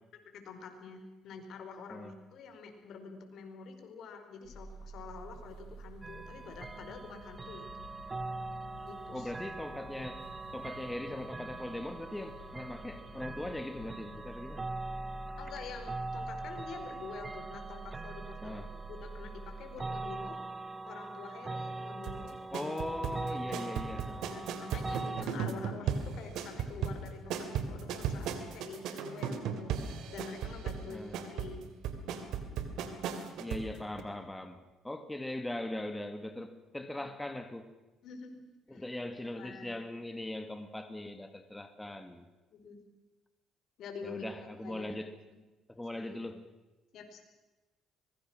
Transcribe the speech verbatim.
pakai tongkatnya. Nah, arwah orang Oh. itu yang me- berbentuk memori keluar. Jadi so- seolah-olah kalau itu tuh hantu, tapi padahal, padahal bukan hantu gitu. Itu Oh berarti sih. tongkatnya tongkatnya Harry sama tongkatnya Voldemort berarti yang pernah pakai orang tuanya gitu berarti bukan gimana? Oh, enggak, yang tongkat kan dia berduel tuh. Nah, tongkat Voldemort ah. itu udah pernah dipakai buat ngebunuh orang tua Harry. Oh iya iya iya. Makanya gitu arwah-arwah itu kayak kesannya keluar dari tongkat Voldemort saat Harry berduel gitu. Dan mereka ngebantuin Harry. Iya iya paham paham paham. Oke deh udah udah udah udah ter, tercerahkan aku. Untuk yang sinopsis yang ini yang keempat nih udah tercerahkan. Ya udah aku mau lanjut aku mau lanjut dulu. Siap.